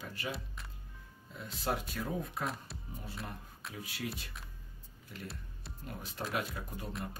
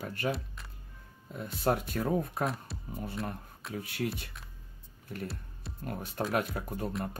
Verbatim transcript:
Паджа. Сортировка. Можно включить или ну, выставлять как удобно по